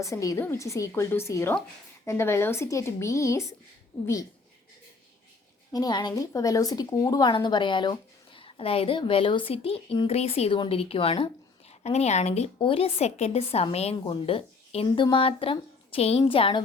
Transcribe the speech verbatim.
present ചെയ്തു which is equal to zero. Then the velocity at B is v. ഇങ്ങനെയാണെങ്കിൽ ഇപ്പോൾ velocity കൂടുവാണെന്ന് പറയാലോ, അതായത് വെലോസിറ്റി ഇൻക്രീസ് ചെയ്തുകൊണ്ടിരിക്കുകയാണ്. അങ്ങനെയാണെങ്കിൽ ഒരു സെക്കൻഡ് സമയം കൊണ്ട് എന്തുമാത്രം ചേഞ്ചാണ്